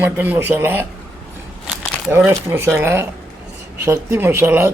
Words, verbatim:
mutton masala, Everest masala, Sakthi masala,